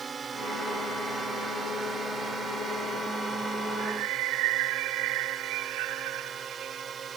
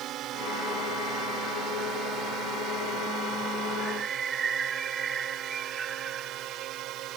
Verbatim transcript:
(no speech)